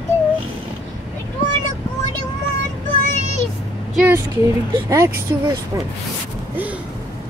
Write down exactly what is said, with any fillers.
I wanna go to one place. Just kidding. Extra response.